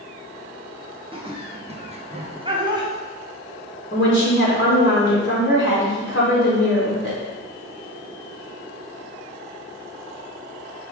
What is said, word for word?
When she had unwound it from her head, he covered the mirror with it.